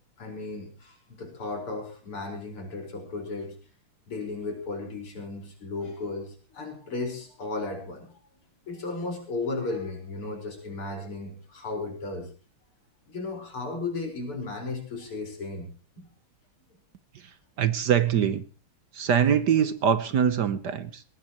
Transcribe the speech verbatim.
I mean, the thought of managing hundreds of projects, dealing with politicians, locals, and press all at once. It's almost overwhelming, you know, just imagining how it does. You know, how do they even manage to stay sane? Exactly. Sanity is optional sometimes.